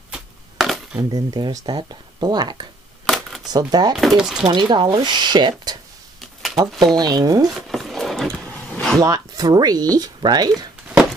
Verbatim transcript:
And then there's that black. So that is twenty dollars shipped of bling. Lot three, right?